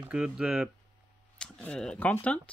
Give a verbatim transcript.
good uh, uh, content.